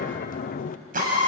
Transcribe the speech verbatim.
(no speech)